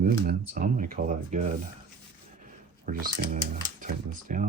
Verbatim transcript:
movement, so I'm going to call that good. We're just going to tighten this down.